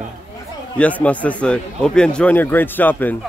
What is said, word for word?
Yes, my sister. Hope you're enjoying your great shopping.